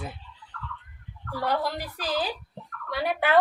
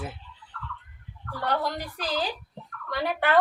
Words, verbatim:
লবণ দিছি মানে তাও